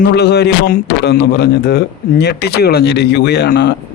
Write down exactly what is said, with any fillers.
എന്നുള്ള കാര്യം തുടർന്ന് പറഞ്ഞത് ഞെട്ടിച്ചു കളഞ്ഞിരിക്കുകയാണ്.